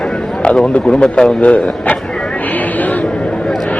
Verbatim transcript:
அது வந்து குடும்பத்தார் வந்து